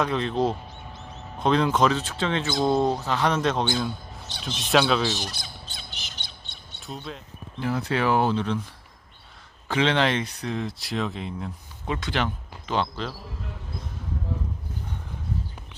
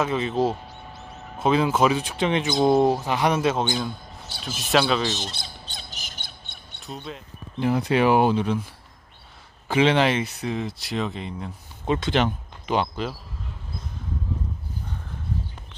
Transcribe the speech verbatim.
가격이고, 거기는 거리도 측정해주고 다 하는데 거기는 좀 비싼 가격이고 두 배. 안녕하세요. 오늘은 글렌아이리스 지역에 있는 골프장 또 왔고요.